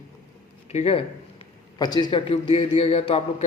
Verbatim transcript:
ठीक है, पच्चीस का क्यूब दिया दिया गया तो आप लोग